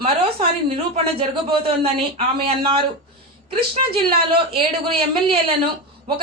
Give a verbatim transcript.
మరోసారి నిరూపణ జరగబోతోందని ఆమె అన్నారు. కృష్ణా జిల్లాలో ఏడుగురు ఎమ్మెల్యేలను